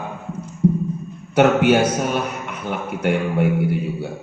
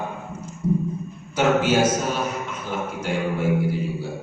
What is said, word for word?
terbiasalah akhlak kita yang baik itu juga.